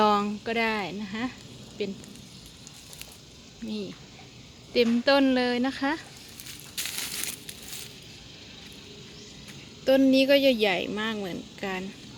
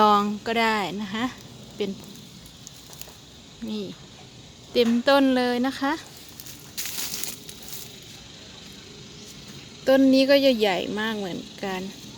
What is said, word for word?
ลองก็ได้นะคะเป็นนี่เต็มต้นเลยนะคะต้นนี้ก็จะใหญ่มากเหมือนกัน